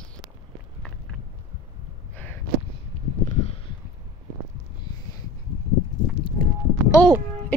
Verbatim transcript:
Oh!